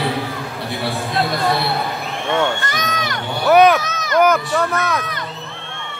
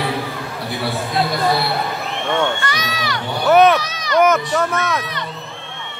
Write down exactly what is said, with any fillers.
אני מזכיר לכם... ראש. הופ! הופ! תומאס!